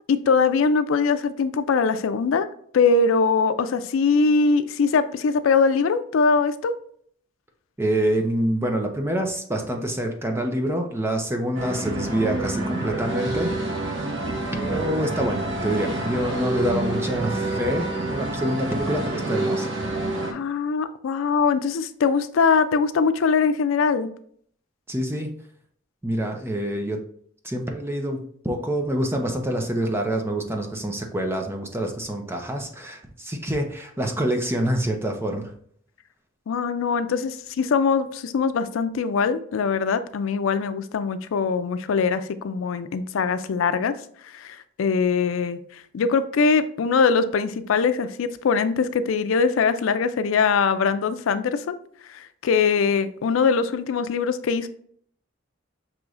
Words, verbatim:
y todavía no he podido hacer tiempo para la segunda, pero, o sea, sí, sí se ha, sí se ha pegado el libro, todo esto. Eh, bueno, la primera es bastante cercana al libro, la segunda se desvía casi completamente, pero está bueno, te diría. Yo no le daba mucha fe a la segunda película, pero está hermosa. Ah, wow, entonces te gusta, te gusta mucho leer en general. Sí, sí. Mira, eh, yo siempre he leído un poco, me gustan bastante las series largas, me gustan las que son secuelas, me gustan las que son cajas, sí que las colecciono en cierta forma. Ah, no, entonces sí somos, sí somos bastante igual, la verdad. A mí igual me gusta mucho, mucho leer así como en, en sagas largas. Eh, yo creo que uno de los principales así exponentes que te diría de sagas largas sería Brandon Sanderson, que uno de los últimos libros que hizo